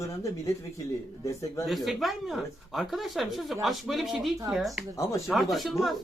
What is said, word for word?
dönemde milletvekili destek vermiyor. Destek vermiyor. Evet. Arkadaşlar bir şey söyleyeyim. Aşk böyle bir şey değil ki ya. Ama şimdi bak bu